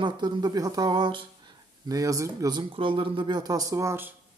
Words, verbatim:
Anahtarında bir hata var, ne yazım, yazım kurallarında bir hatası var.